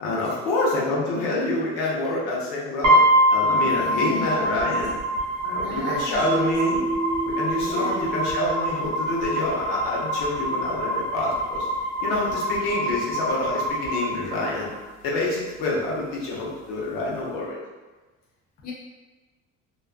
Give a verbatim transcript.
And of course, I come to help you. We can work at same well. Uh, I mean, a hitman, right? Uh, you can shadow me. We can do some. You can shadow me how to do the job. I, I'm sure you're gonna learn the part because you know to speak English. It's about how speaking English, right? And the basics. Well, I will teach you how to do it, right? Don't worry. You